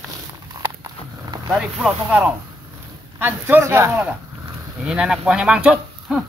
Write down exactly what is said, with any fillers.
dari Pulau Tongkarong. Hancur kamu. Ini anak buahnya Mang Cut.